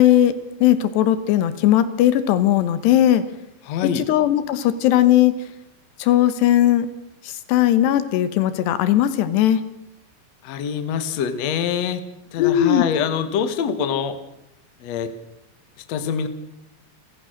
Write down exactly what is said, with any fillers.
ね、ところっていうのは決まっていると思うので、一はい。度またそちらに挑戦したいなっていう気持ちがありますよね。ありますね。たうだ、はい、ん。あの、どうしてもこの、ええ、下積み